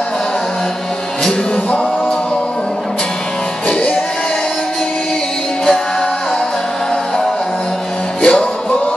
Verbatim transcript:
you home any night. Your